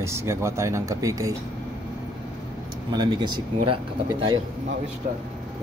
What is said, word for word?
Guys, gagawa tayo ng kape kay malamig yung sikmura. Kakape tayo. Now we start.